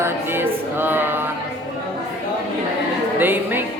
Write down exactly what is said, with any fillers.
This uh, they make